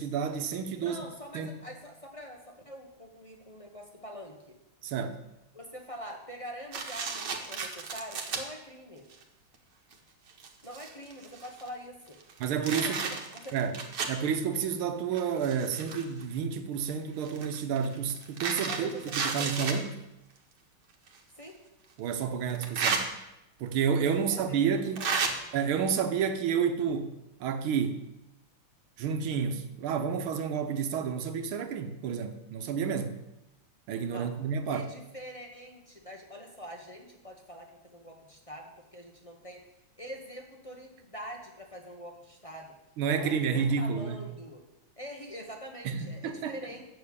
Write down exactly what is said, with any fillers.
Cidade cento e doze. Não, só, mais, só, só para só eu concluir com o negócio do palanque. Certo. Você falar, pegaremos de armas que for necessário, não é crime. Não é crime, você pode falar isso. Mas é por isso, é, é por isso que eu preciso da tua é, cento e vinte por cento da tua honestidade. Tu, tu tem certeza do que tu está me falando? Sim. Ou é só para ganhar discussão? Porque eu, eu não sabia que é, eu não sabia que eu e tu aqui juntinhos, ah, vamos fazer um golpe de Estado, eu não sabia que isso era crime, por exemplo. Não sabia mesmo. É ignorante da minha parte. É diferente. Das, olha só, a gente pode falar que vai fazer um golpe de Estado porque a gente não tem executoriedade para fazer um golpe de Estado. Não é crime, é ridículo, né? É, exatamente. É diferente.